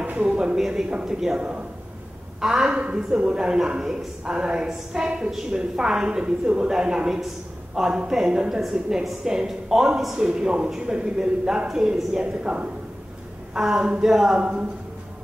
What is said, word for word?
Tool and where they come together, and the thermodynamics, and I expect that you will find that the thermodynamics are dependent to a certain extent on the swim geometry, but we will, that tale is yet to come. And um,